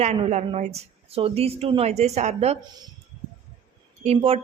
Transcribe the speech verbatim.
granular noise. So these two noises are the important